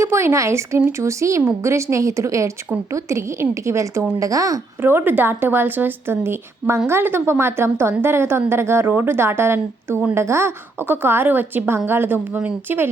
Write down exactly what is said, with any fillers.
పోయిన ఐస్ క్రీమ్ని చూసి ఈ ముగ్గురు స్నేహితులు ఏడ్చుకుంటూ తిరిగి ఇంటికి వెళ్తూ ఉండగా రోడ్డు దాటవలసి వస్తుంది. బంగాళదుంప మాత్రం తొందరగా తొందరగా రోడ్డు దాటాలంటూ ఉండగా ఒక కారు వచ్చి బంగాళదుంప నుంచి వెళ్ళి